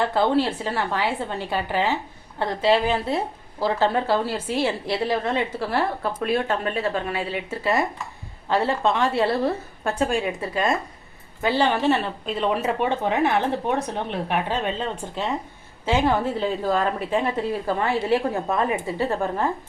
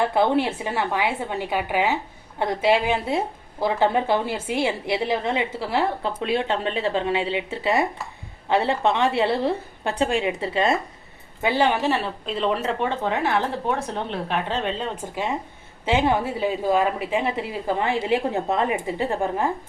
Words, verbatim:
கவுனி அரிசியில் நான் பாயசம் பண்ணி காட்டுறேன். அதுக்கு தேவையானது ஒரு டம்ளர் கவுனி அரிசி, எதில் வேணாலும் எடுத்துக்கோங்க. கப்புலையோ டம்ளர்லையோ இதை பாருங்கள், நான் இதில் எடுத்திருக்கேன். அதில் பாதி அளவு பச்சை பயிறு எடுத்திருக்கேன். வெல்லம் வந்து நான் இதில் ஒன்றரை போட போகிறேன். நான் அளந்து போட சொல்ல உங்களுக்கு காட்டுறேன். வெல்லம் வச்சுருக்கேன். தேங்காய் வந்து இதில் இந்த அரை மணி தேங்காய் திருவி இருக்கமா, இதிலே கொஞ்சம் பால் எடுத்துக்கிட்டு இதை பாருங்கள்